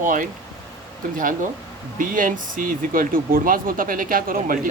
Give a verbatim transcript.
point, तुम ध्यान दो, B and C is equal to, board मास बोलता पहले क्या करो, मल्टी